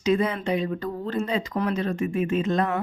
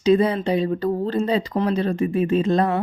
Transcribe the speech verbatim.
ಇಷ್ಟಿದೆ ಅಂತ ಹೇಳ್ಬಿಟ್ಟು ಊರಿಂದ ಎತ್ಕೊಂಬಂದಿರೋದು ಇದೆಲ್ಲ